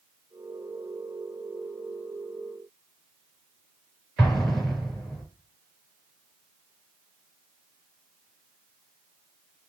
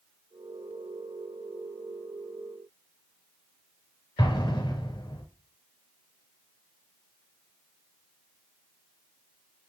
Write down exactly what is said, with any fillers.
(no speech)